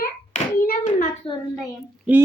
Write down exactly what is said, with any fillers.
İğne vurmak zorundayım.